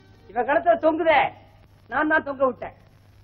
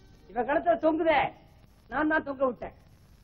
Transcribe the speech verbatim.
இவ கழுத்துல தொங்குதே, நான் தான் தொங்க விட்டேன்.